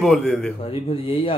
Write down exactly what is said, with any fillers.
बोल देते हो। फिर यही